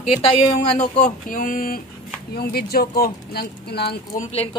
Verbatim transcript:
Kita yung ano ko, yung yung video ko, nang, nang complain ko